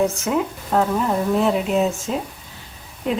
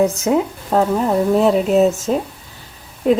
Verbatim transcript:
ஆயிடுச்சு பாருங்கள், அருமையாக ரெடி ஆயிடுச்சு. இது